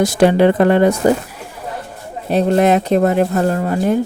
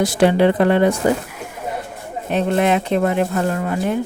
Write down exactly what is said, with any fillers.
Standard colour আছে, এগুলো একেবারে ভালো মানের।